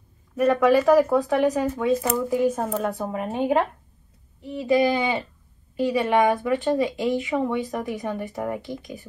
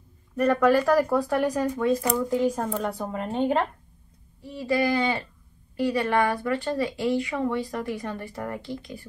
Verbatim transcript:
De la paleta de Coastal Essence voy a estar utilizando la sombra negra. Y de, y de las brochas de Asian voy a estar utilizando esta de aquí, que es